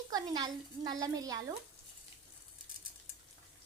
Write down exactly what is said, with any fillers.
కొన్ని నల్ల మిరియాలు,